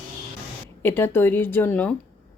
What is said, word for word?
এটা তৈরির জন্য